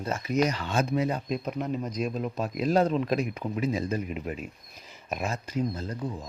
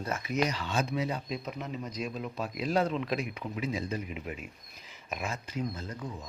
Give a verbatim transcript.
ಕ್ರಿಯೆ ಆದಮೇಲೆ ಆ ಪೇಪರ್ನ ನಿಮ್ಮ ಜೇಬಲ್ಲೋ ಪಾಕಿ ಎಲ್ಲಾದರೂ ಒಂದು ಕಡೆ ಇಟ್ಕೊಂಡ್ಬಿಡಿ, ನೆಲದಲ್ಲಿ ಇಡಬೇಡಿ. ರಾತ್ರಿ ಮಲಗುವಾಗ